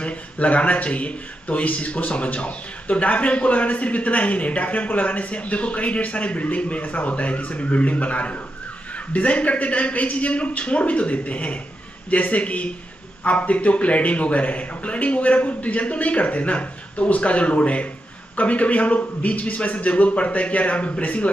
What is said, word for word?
में लगाना चाहिए, तो इस चीज को समझ जाओ। तो डायफ्राम को लगाने सिर्फ इतना ही नहीं, डायफ्राम को लगाने से अब देखो कई ढेर सारे बिल्डिंग में ऐसा होता है कि सभी बिल्डिंग बना रहे हो, डिजाइन करते टाइम कई चीजें हम लोग छोड़ भी तो देते हैं, जैसे कि आप देखते हो क्लैडिंग वगैरह है, अब क्लैडिंग वगैरह को डिजाइन तो नहीं करते ना, तो उसका जो लोड है, कभी कभी हम लोग बीच बीच में ऐसा जरूरत पड़ता है कि यार यहाँ पे ब्रेसिंग